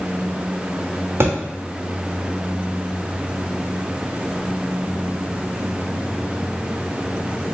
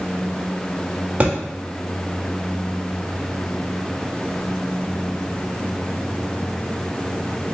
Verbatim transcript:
(no speech)